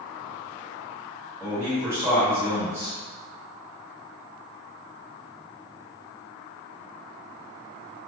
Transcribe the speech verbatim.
Oh, he foresaw his illness.